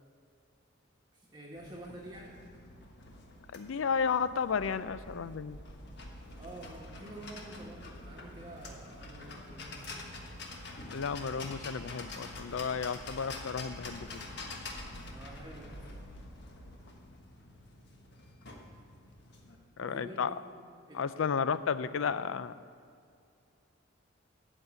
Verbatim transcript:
إيه دي اشهر واحده دي يعني؟ دي يعتبر يعني اشهر واحده دي. اه لا مروان موسى انا بحبه اصلا، ده يعتبر اكتر واحد بحبه فيه. انت اصلا انا رحت قبل كده